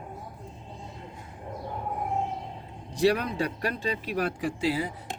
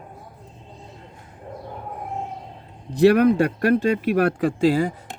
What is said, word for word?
जब हम ढक्कन ट्रैप की बात करते हैं